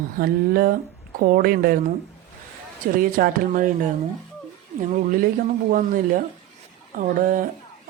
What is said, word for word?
നല്ല കോടയുണ്ടായിരുന്നു, ചെറിയ ചാറ്റൽ മഴ ഉണ്ടായിരുന്നു. ഞങ്ങൾ ഉള്ളിലേക്കൊന്നും പോകാനൊന്നുമില്ല. അവിടെ